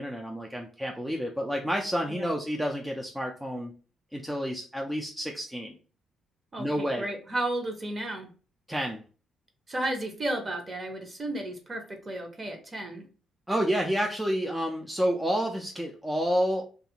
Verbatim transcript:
internet. I'm like, I can't believe it. But like my son, he yeah. knows he doesn't get a smartphone until he's at least sixteen. Okay, no way. Great. How old is he now? ten. So how does he feel about that? I would assume that he's perfectly okay at ten. Oh yeah, he actually, um, so all of his kid, all